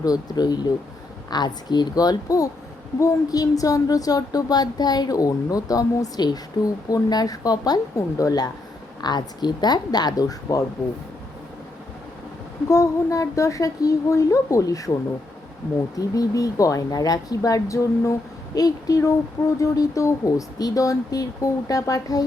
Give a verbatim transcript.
অনুরোধ রইল। আজকের গল্প বঙ্কিমচন্দ্র চট্টোপাধ্যায়ের অন্যতম শ্রেষ্ঠ উপন্যাস কপালকুণ্ডলা। আজকে তার দ্বাদশ পর্ব। গহনার দশা কি হইল বলি শোনো। মতি বিবি গয়না রাখিবার জন্য একটি রৌপ্যজড়িত হস্তিদন্তের কৌটা পাঠাই